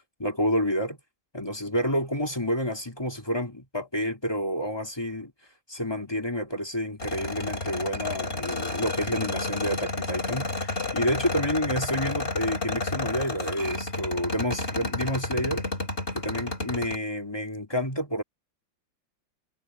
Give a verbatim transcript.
lo acabo de olvidar. Entonces, verlo, cómo se mueven así como si fueran papel, pero aún así se mantienen, me parece increíblemente buena eh, lo que es la animación de Attack on Titan. Y de hecho también estoy viendo eh, Kimetsu no Yaiba, esto, Demon, Demon Slayer, que también me, me encanta por